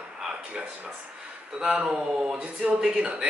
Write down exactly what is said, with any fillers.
気がします。ただあの実用的なね